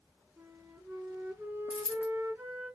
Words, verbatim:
(no speech)